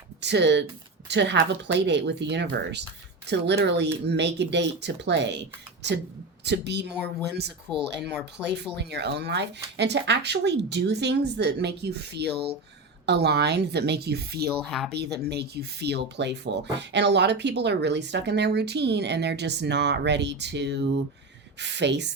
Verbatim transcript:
to to have a play date with the universe, to literally make a date to play, to to be more whimsical and more playful in your own life, and to actually do things that make you feel aligned, that make you feel happy, that make you feel playful. And a lot of people are really stuck in their routine and they're just not ready to face